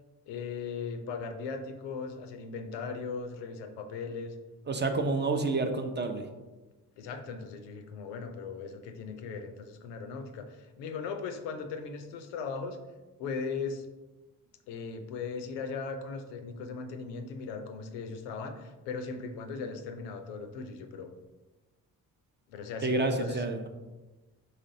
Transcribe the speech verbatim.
eh, pagar viáticos, hacer inventarios, revisar papeles. O sea, como un auxiliar contable. Exacto, entonces yo dije como, bueno, pero ¿eso qué tiene que ver entonces con aeronáutica? Me dijo, no, pues cuando termines tus trabajos puedes, eh, puedes ir allá con los técnicos de mantenimiento y mirar cómo es que ellos trabajan, pero siempre y cuando ya hayas terminado todo lo tuyo. Y yo, pero, pero o sea, Qué sí, gracia, o entonces, sea,